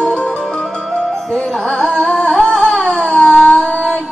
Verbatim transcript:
तेरा